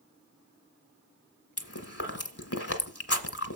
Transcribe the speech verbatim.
(no speech)